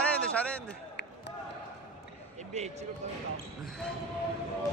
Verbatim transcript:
잘했는데 잘했는데 엔비에이 찍을 거니까